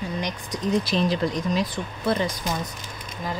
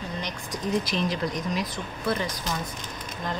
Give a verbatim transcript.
Next இது changeable, இதுவுமே super response. நிறைய